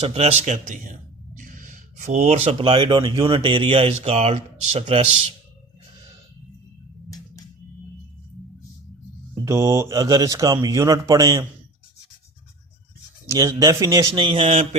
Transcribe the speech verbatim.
Stress कहती हैं। Force applied on unit area is called stress. तो अगर इसका हम यूनिट पढ़ें, ये डेफिनेशन ही है